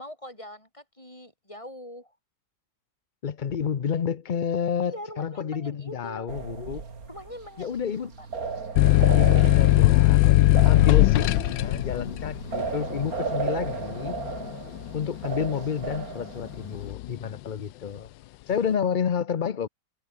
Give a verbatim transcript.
mau kalau jalan kaki jauh. Lah tadi ibu bilang deket, ya, sekarang kok jadi bilang jauh, Bu? Rumahnya emang ya udah ibu ambil sih jalan kaki, terus ibu kesini lagi untuk ambil mobil dan surat-surat ibu. Gimana kalau gitu? Saya udah nawarin hal terbaik loh.